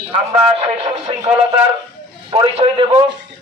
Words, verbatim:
আমরা সেই সুশৃঙ্খলতার পরিচয় দেব।